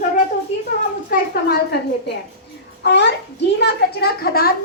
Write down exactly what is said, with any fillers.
जरूरत होती है तो हम उसका इस्तेमाल कर लेते हैं। और गीला कचरा खदान